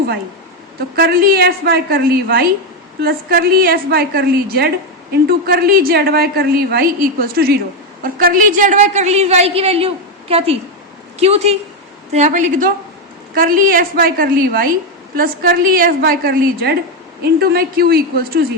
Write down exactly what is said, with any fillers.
Y. तो करली S by करली वाई प्लस करली एस बाय करली जेड इंटू करली जेड बाय करली वाई इक्वल्स टू जीरो। और करली जेड बाय करली वाई की वैल्यू क्या थी, क्यू थी, तो यहाँ पे लिख दो करली एस बाय करली वाई प्लस करली एस बाय करली जेड इंटू में क्यू इक्वल्स टू जीरो।